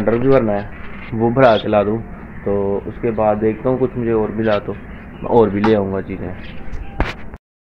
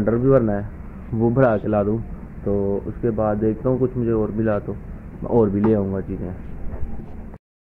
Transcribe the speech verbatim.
Under भी भरना है, वो भरा के ला दूँ। तो उसके बाद देखता हूँ कुछ मुझे और भी ला तो और भी ले आऊँगा चीज़ें।